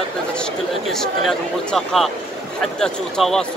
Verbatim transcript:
كتشكل كيشكل هذا الملتقى بحد ذاته تواصل